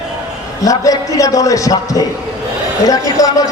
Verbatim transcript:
না ব্যক্তিগত দলের স্বার্থে? এটা কিন্তু আমরা